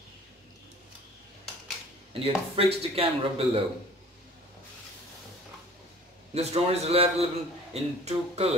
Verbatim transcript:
And you have to fix the camera below. This drone is available in two colors.